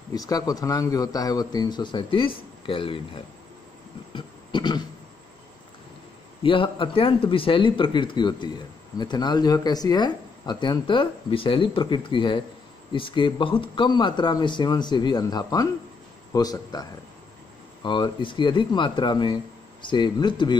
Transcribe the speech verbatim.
इसका क्वथनांक जो होता है वो तीन सौ सैंतीस केल्विन है। यह अत्यंत विषैली प्रकृति की होती है। मेथनॉल जो है कैसी है, अत्यंत विषैली प्रकृति की है। इसके बहुत कम मात्रा में सेवन से भी अंधापन हो सकता है और इसकी अधिक मात्रा में से मृत्यु भी